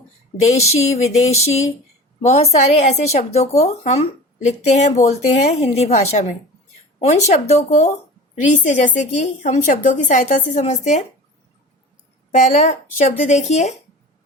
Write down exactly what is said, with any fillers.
देशी, विदेशी, बहुत सारे ऐसे शब्दों को हम लिखते हैं, बोलते हैं हिंदी भाषा में। उन शब्दों को री से, जैसे कि हम शब्दों की सहायता से समझते हैं। पहला शब्द देखिए,